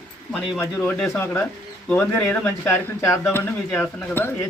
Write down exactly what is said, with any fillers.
మన ఈ మధ్య రోడ్డు వేసాం అక్కడ గోవింద్ గారు ఏదో మంచి కార్యక్రమం చేద్దామని మీరు చేస్తున్నారు కదా, ఏ